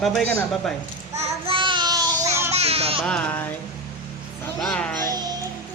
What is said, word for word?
Bye-bye ka na, bye-bye. Bye-bye. Bye-bye. Bye-bye.